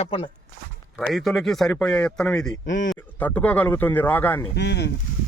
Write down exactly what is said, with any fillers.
చెప్పండి. రైతులకి సరిపోయే విత్తనం ఇది, తట్టుకోగలుగుతుంది రోగాన్ని.